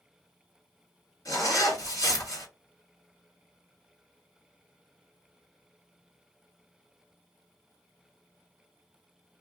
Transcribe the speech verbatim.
(no speech)